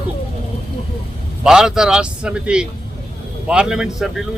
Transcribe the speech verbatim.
భారత రాష్ట్ర సమితి పార్లమెంట్ సభ్యులు